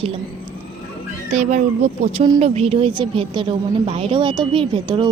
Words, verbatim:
ছিলাম। তো এবার উঠবো, প্রচণ্ড ভিড় হয়েছে ভেতরেও, মানে বাইরেও এত ভিড়, ভেতরেও